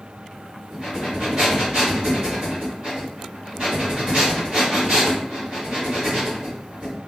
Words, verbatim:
(no speech)